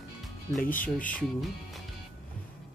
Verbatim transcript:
lace your shoe.